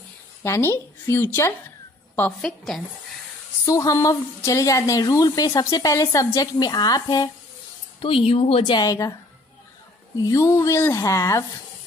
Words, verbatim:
यानी future perfect tense. सो हम अब चले जाते हैं रूल पे। सबसे पहले सब्जेक्ट में आप है तो यू हो जाएगा, यू विल हैव